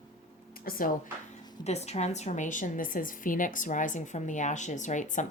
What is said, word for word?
So this transformation, this is Phoenix rising from the ashes, right? Some